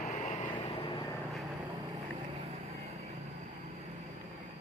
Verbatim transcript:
(no speech)